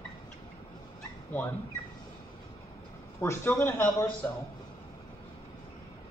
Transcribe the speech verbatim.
one. We're still going to have our cell.